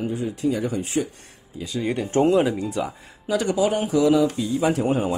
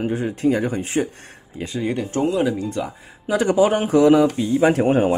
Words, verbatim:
就是听起来就很炫，也是有点中二的名字啊。那这个包装盒呢，比一般铁工厂的玩